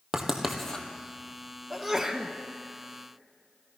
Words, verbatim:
(no speech)